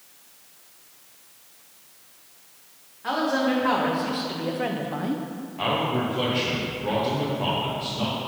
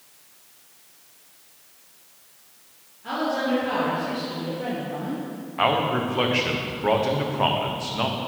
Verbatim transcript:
Alexander Powers used to be a friend of mine. Our reflection brought into prominence not